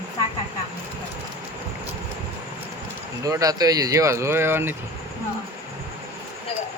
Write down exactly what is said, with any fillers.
સાકા કામ દોડા તો જેવા જોયા નથી.